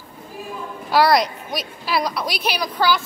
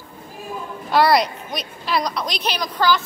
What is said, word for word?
All right, we, we came across